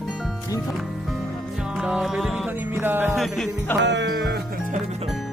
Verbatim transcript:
민턴. 안녕. 배드민턴입니다. 배드민턴.